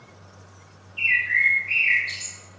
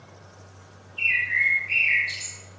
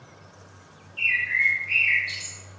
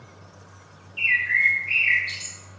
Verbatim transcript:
(no speech)